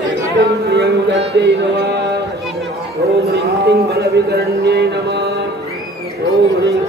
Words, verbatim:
ओम ह्रीं बलविकरण्ये नमः। ओम ह्रीं